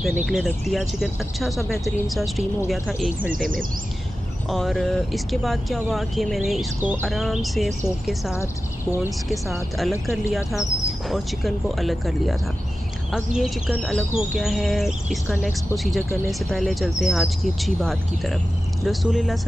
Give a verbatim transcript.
करने के लिए रख दिया। चिकन अच्छा सा बेहतरीन सा स्टीम हो गया था एक घंटे में। और इसके बाद क्या हुआ कि मैंने इसको आराम से फोक के साथ बोन्स के साथ अलग कर लिया था और चिकन को अलग कर लिया था। अब ये चिकन अलग हो गया है। इसका नेक्स्ट प्रोसीजर करने से पहले चलते हैं आज की अच्छी बात की तरफ। रसूलुल्लाह